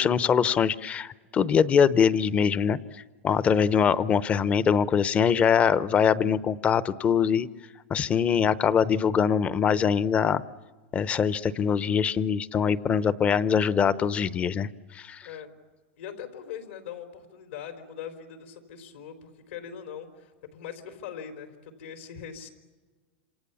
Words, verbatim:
soluções do dia a dia deles mesmo, né? Através de uma, alguma ferramenta, alguma coisa assim, aí já vai abrindo contato, tudo, e assim acaba divulgando mais ainda essas tecnologias que estão aí para nos apoiar e nos ajudar todos os dias, né? É, e até talvez, né, dar uma oportunidade, mudar a vida dessa pessoa, porque querendo ou não, é por mais que eu falei, né, que eu tenho esse receio